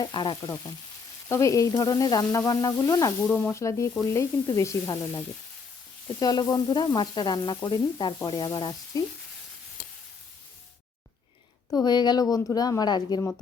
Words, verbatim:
আর এক রকম। তবে এই ধরনের রান্নাবান্নাগুলো না গুঁড়ো মশলা দিয়ে করলেই কিন্তু বেশি ভালো লাগে। তো চলো বন্ধুরা মাছটা রান্না করে নিই, তারপরে আবার আসছি। তো হয়ে গেল বন্ধুরা আমার আজকের মতো